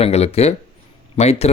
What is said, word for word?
எங்களுக்கு மைத்ர